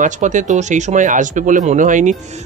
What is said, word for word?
মাঝপথে তো সেই সময় আসবে বলে মনে হয়নি।